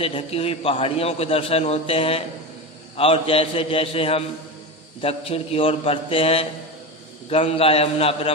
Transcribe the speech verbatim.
से ढकी हुई पहाड़ियों के दर्शन होते हैं और जैसे जैसे हम दक्षिण की ओर बढ़ते हैं गंगा यमुना